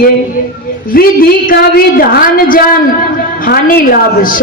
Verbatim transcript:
विधि का विधान जान हानि लाभ